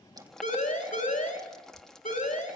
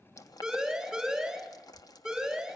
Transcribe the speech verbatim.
(no speech)